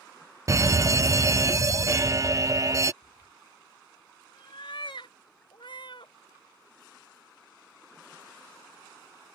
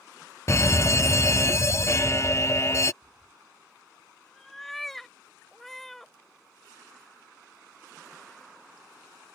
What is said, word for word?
(no speech)